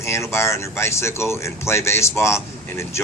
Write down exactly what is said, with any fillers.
handlebar on their bicycle and play baseball and enjoy